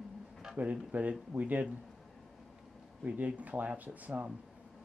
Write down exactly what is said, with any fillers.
but it, but it, we did we did collapse it some.